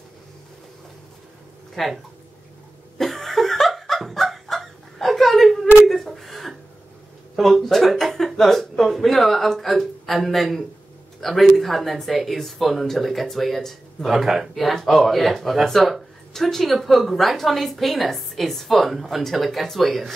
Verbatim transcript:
Okay. I can't even read this one. Come on, say it. No, don't read no, I, I, and then I read the card and then say, is fun until it gets weird. Okay. Yeah? Oh, right, yeah. yeah. Okay. So, touching a pug right on his penis is fun until it gets weird.